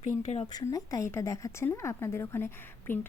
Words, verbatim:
প্রিন্টের অপশন নাই, তাই এটা দেখাচ্ছে না। আপনাদের ওখানে প্রিন্ট